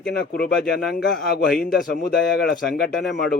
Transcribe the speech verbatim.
ಕುರುಬ ಜನಾಂಗ ಹಾಗೂ ಹೈಂದ ಸಮುದಾಯಗಳ ಸಂಘಟನೆ ಮಾಡುವ